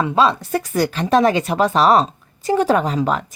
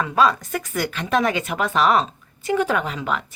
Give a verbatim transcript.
한번 쓱쓱 간단하게 접어서 친구들하고 한번